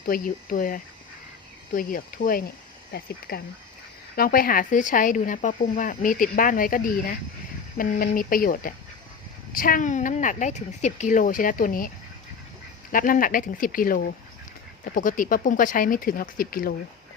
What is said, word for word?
ตัวยุตัวตัวเหยือกถ้วยนี่แปดสิบกรัมลองไปหาซื้อใช้ดูนะป้าปุ้มว่ามีติดบ้านไว้ก็ดีนะมันมันมีประโยชน์อะชั่งน้ำหนักได้ถึงสิบกิโลใช่ไหมตัวนี้รับน้ำหนักได้ถึงสิบกิโลแต่ปกติป้าปุ้มก็ใช้ไม่ถึงหรอกสิบกิโล